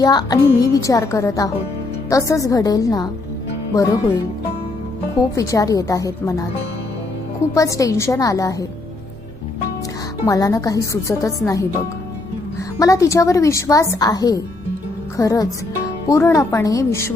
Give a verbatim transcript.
या आणि मी विचार करत आहोत तसंच घडेल ना, बरं होईल. खूप विचार येत आहेत मनात, खूपच टेन्शन आलं आहे. मला ना काही सुचतच नाही बघ. मला तिच्यावर विश्वास आहे, खरंच पूर्णपणे विश्वास